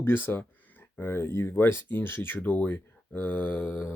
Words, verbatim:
Анубіса і весь інший чудовий